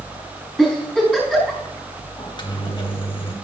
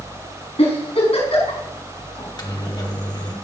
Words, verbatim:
(no speech)